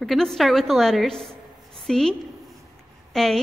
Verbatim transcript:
We're going to start with the letters C, A,